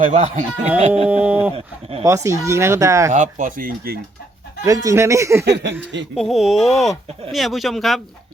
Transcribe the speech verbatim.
เคยบ้างโอ้ป.สี่ จริงนะคุณตาครับป.สี่ จริงเรื่องจริงนะนี่เรื่องจริงโอ้โหเนี่ยผู้ชมครับ